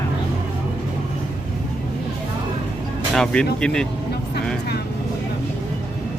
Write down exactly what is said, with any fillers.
เอาบินกินดิ